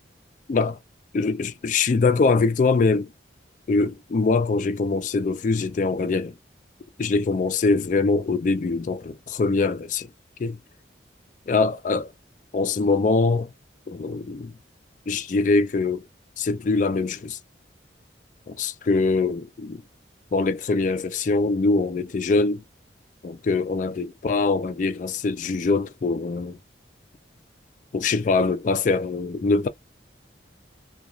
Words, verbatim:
Bah, je, je- je suis d'accord avec toi, mais euh, moi, quand j'ai commencé Dofus, j'étais, on va dire, je l'ai commencé vraiment au début, donc la première version. Ok. Et à- à- en ce moment, euh, je dirais que c'est plus la même chose. Parce que dans les premières versions, nous, on était jeunes, donc euh, on n'avait pas, on va dire, assez de jugeote pour, euh, pour, je sais pas, ne pas faire, euh, ne pas